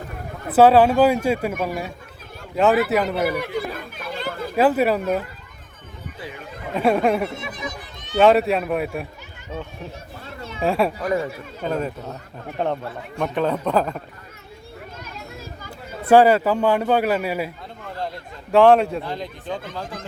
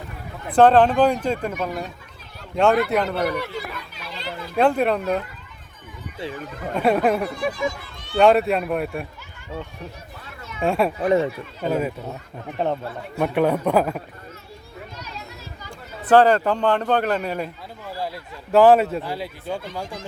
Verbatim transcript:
Sir ಅನುಭವಿಂಚೆ ಇತ್ತೇನೆ ಪಲ್ಲೆ ಯಾವ ರೀತಿ ಅನುಭವ ಹೇಳ್ತೀರಾ ಒಂದು ಯಾವ ರೀತಿ ಅನುಭವ ಆಯ್ತು? ಒಳ್ಳೆದಾಯ್ತು ಒಳ್ಳೆದಾಯ್ತಲ್ಲ ಮಕ್ಕಳ ಹಬ್ಬ ಅಲ್ಲ ಮಕ್ಕಳ ಹಬ್ಬ. ಸರ್ ತಮ್ಮ ಅನುಭವಗಳನ್ನು ಹೇಳಿ.